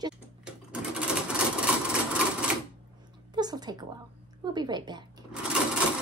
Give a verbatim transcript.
Just this will take a while. We'll be right back.